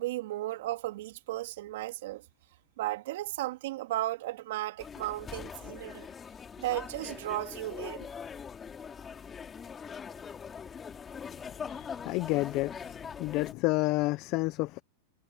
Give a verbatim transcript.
be more of a beach person myself, but there is something about a dramatic mountain scenery that just draws you in. I get that. That's a sense of